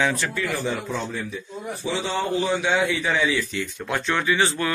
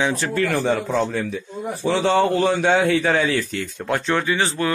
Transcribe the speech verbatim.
Mənim üçün bir nömrəli problemdir. Bunu da Ulu Öndər Heydər Əliyev deyibdir. Bax, gördüyünüz bu